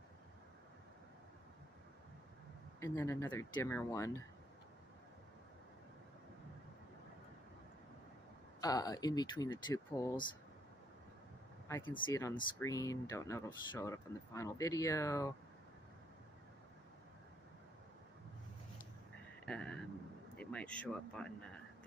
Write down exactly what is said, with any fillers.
And then another dimmer one uh, in between the two poles. I can see it on the screen. Don't know if it'll show it up in the final video. Um, it might show up on uh,